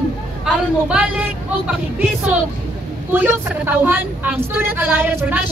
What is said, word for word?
aron mobalik o pakibisog kuyog sa katawhan ang Student Alliance for National